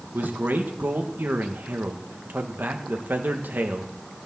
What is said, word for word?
whose great gold earring herald tugged back the feathered tail.